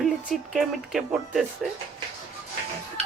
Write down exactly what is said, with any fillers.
ছিটকে মিটকে পড়তেছে।